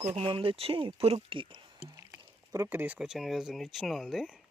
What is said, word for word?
ఇంకొక మందు వచ్చి పురుగుకి పురుగుకి తీసుకొచ్చాను ఈరోజు ఇచ్చిన వాళ్ళది.